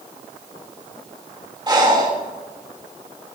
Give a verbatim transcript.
(no speech)